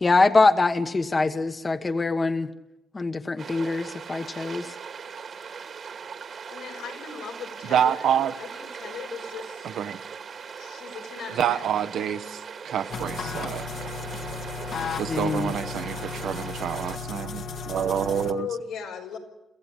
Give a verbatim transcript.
Yeah, I bought that in two sizes, so I could wear one on different fingers if I chose. And then I'm in love with that odd. Oh, go ahead. That Audace cuff bracelet. The silver mm. one I sent you for Trevor the Child last time. Oh, yeah, I love